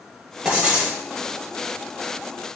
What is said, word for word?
(no speech)